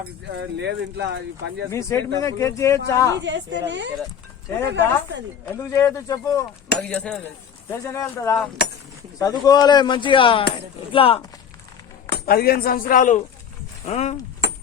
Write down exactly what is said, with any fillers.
లేదు ఇంట్లో పని చేస్తే మీ సెట్ మీద కేజ్ చేయొచ్చా? ఎందుకు చేయొద్దు చెప్పు. చేసేనే వెళ్తుందా? చదువుకోవాలి మంచిగా. ఇట్లా పదిహేను సంవత్సరాలు